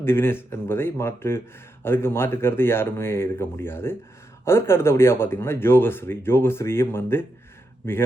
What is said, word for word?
திவினேஷ் என்பதை மாற்று அதுக்கு மாற்று கருத்து யாருமே இருக்க முடியாது. அதற்கு அடுத்தபடியாக பார்த்திங்கன்னா ஜோகஸ்ரீ ஜோகஸ்ரீயும் வந்து மிக